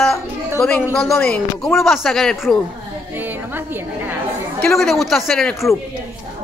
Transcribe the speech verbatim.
Domingo, don Domingo, ¿cómo lo vas a sacar en el club? Eh, lo más bien, gracias. ¿Qué es lo que te gusta hacer en el club?